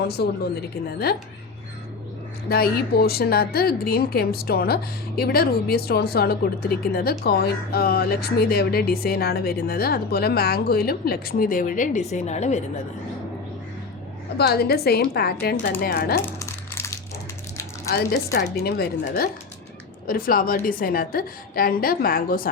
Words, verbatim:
Stones കൊണ്ടുവന്നിരിക്കുന്നത്. ദാ ഈ പോർഷനകത്ത് ഗ്രീൻ കെം സ്റ്റോണ്, ഇവിടെ റൂബി സ്റ്റോൺസാണ് കൊടുത്തിരിക്കുന്നത്. കോയിൻ ലക്ഷ്മി ദേവിയുടെ ഡിസൈനാണ് വരുന്നത്. അതുപോലെ മാംഗോയിലും ലക്ഷ്മി ദേവിയുടെ ഡിസൈനാണ് വരുന്നത്. അപ്പോൾ അതിൻ്റെ സെയിം പാറ്റേൺ തന്നെയാണ് അതിൻ്റെ സ്റ്റഡിനും വരുന്നത്. ഒരു ഫ്ലവർ ഡിസൈനകത്ത് രണ്ട് മാംഗോസ്